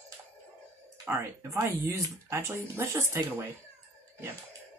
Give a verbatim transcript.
Alright, if I use... Actually, let's just take it away. Yeah.